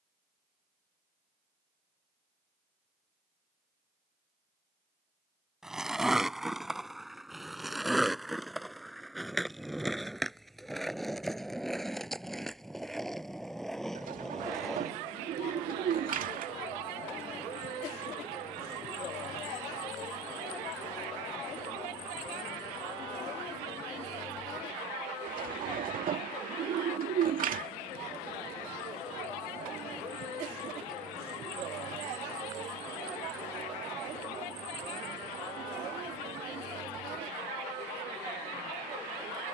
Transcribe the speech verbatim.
(no speech)